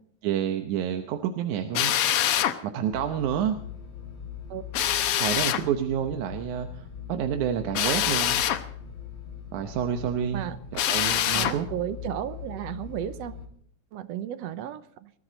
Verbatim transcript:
về về cấu trúc nhóm nhạc luôn á, mà thành công nữa. Ừ. Bài đó là Super Junior với lại, ơ, Fast and the là càng quét luôn. Bài Sorry Sorry, Mà trời ơi, mà cười chỗ là hổng hiểu sao mà tự nhiên cái thời đó ph